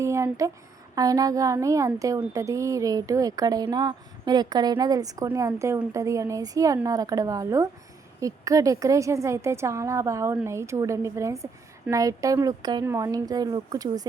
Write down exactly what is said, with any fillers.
అంటే అయినా కానీ అంతే ఉంటుంది రేటు, ఎక్కడైనా మీరు ఎక్కడైనా తెలుసుకొని అంతే ఉంటుంది అనేసి అన్నారు అక్కడ వాళ్ళు. ఇక్కడ డెకరేషన్స్ అయితే చాలా బాగున్నాయి చూడండి friends. Night time look and morning time look చూసే